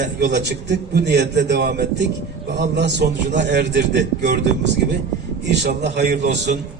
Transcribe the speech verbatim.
yola çıktık. Bu niyetle devam ettik ve Allah sonucuna erdirdi gördüğümüz gibi. İnşallah hayırlı olsun.